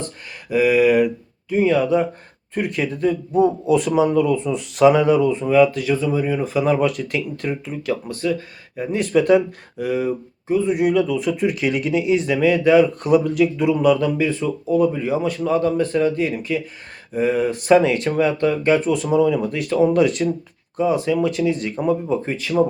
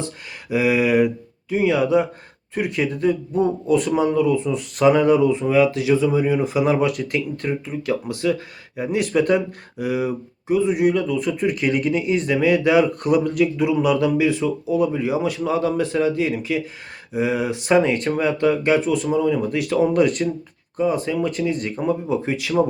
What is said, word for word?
Ee, dünyada, Türkiye'de de bu Osimhen'ler olsun, Sané'ler olsun veyahut da Jose Mourinho'nun Fenerbahçe teknik direktörlük yapması yani nispeten e, göz ucuyla da olsa Türkiye Ligi'ni izlemeye değer kılabilecek durumlardan birisi olabiliyor. Ama şimdi adam mesela diyelim ki e, Sané için veyahut da gerçi Osimhen oynamadı. İşte onlar için Galatasaray maçını izleyecek ama bir bakıyor çime